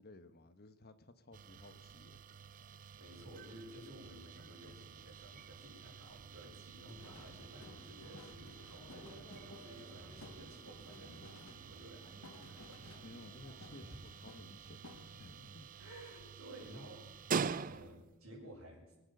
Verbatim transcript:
类的嘛，就是他他超级好奇的。没错，就是就是我们会想到类型学生，就是你看他的系统，他现在就是觉得是好的，就是系统分的，对。没有，这个系统超明显。对，然后结果还